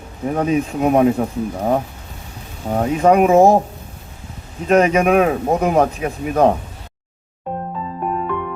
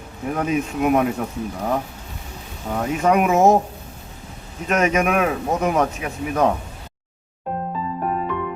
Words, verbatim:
대단히 수고 많으셨습니다. 아, 이상으로 기자회견을 모두 마치겠습니다.